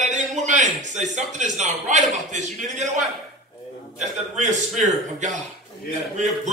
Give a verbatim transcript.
that didn't remain. Say something is not right about this. You need to get away. Amen. That's that real spirit of God. Yeah. That real